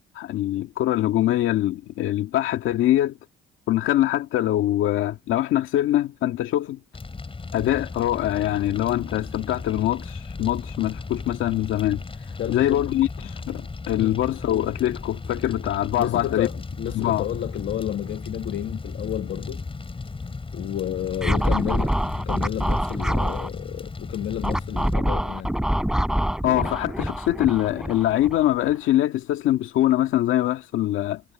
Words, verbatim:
يعني الكرة الهجومية ال- البحتة ديت، كنا خدنا حتى لو لو احنا خسرنا، فانت شفت اداء رائع. يعني لو انت استمتعت بالماتش، ماتش ما تشوفوش مثلا من زمان. ده زي برضه بالظبط. ماتش البارسا واتليتيكو، فاكر بتاع أربعة لسه أربعة كنت تقريبا. لسه كنت أربعة. اقول لك اللي هو لما جاب فينا جولين في الاول برضو، و... وكملنا كملنا بنفس ال... وكملنا بنفس الاداء يعني. اه، فحتى شخصية الل- اللعيبة ما بقتش اللي هي تستسلم بسهولة، مثلا زي ما بيحصل